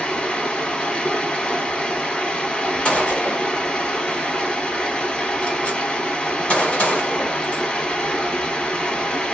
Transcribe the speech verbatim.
(no speech)